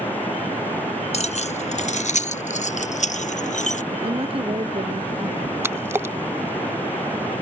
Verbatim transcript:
I'm not a robot.